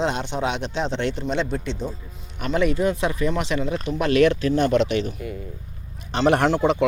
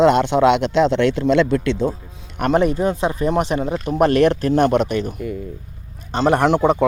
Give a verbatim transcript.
ಆರು ಸಾವಿರ ಆಗುತ್ತೆ. ಅದು ರೈತರ ಮೇಲೆ ಬಿಟ್ಟಿದ್ದು. ಆಮೇಲೆ ಇದು ಸರ್ ಫೇಮಸ್ ಏನಂದರೆ ತುಂಬ ಲೇಯರ್ ತಿನ್ನ ಬರುತ್ತೆ ಇದು. ಆಮೇಲೆ ಹಣ್ಣು ಕೂಡ